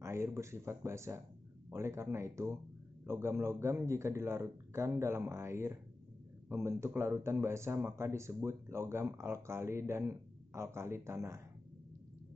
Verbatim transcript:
air bersifat basa. Oleh karena itu, logam-logam jika dilarutkan dalam air membentuk larutan basa maka disebut logam alkali dan alkali tanah.